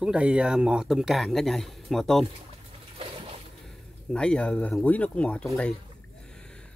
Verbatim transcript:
Xuống đây mò tôm càng cả nhà, mò tôm. Nãy giờ thằng Quý nó cũng mò trong đây.